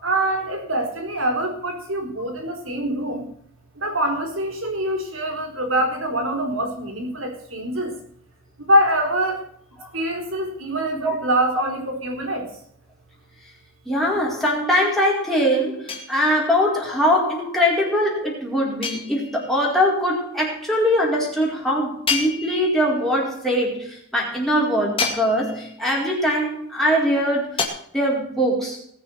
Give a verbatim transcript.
And if destiny ever puts you both in the same room, the conversation you share will probably be the one of the most meaningful exchanges by ever experiences, even if it lasts only for a few minutes. Yeah, sometimes I think about how incredible it would be if the author could actually understood how deeply their words shaped my inner world because every time I read their books